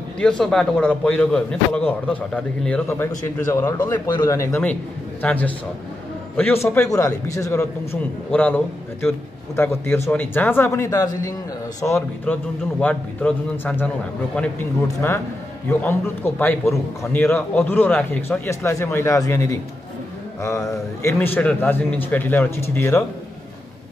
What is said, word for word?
तेर्सो बाटोबाट पहिरो गयो भने तलको हर्द छट्टादेखि लिएर तपाईँको सेन्ट ट्रिजा ओह्रालो डल्लै पहिरो जाने एकदमै चान्सेस छ र यो सबै कुराले विशेष गरेर तुङसुङ ओह्रालो त्यो उताको तेर्सो अनि जहाँ जहाँ पनि दार्जिलिङ सहरभित्र जुन जुन वार्डभित्र जुन जुन सानसानो हाम्रो कनेक्टिङ रोड्समा यो अमृतको पाइपहरू खनिएर अधुरो राखिएको छ यसलाई चाहिँ मैले आज यहाँनिर एडमिनिस्ट्रेटर दार्जिलिङ म्युनिसिपालिटीलाई एउटा चिठी दिएर